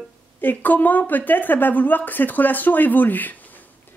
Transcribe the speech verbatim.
et comment peut-être elle va vouloir que cette relation évolue.